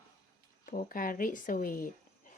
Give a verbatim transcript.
โพคาริสวีท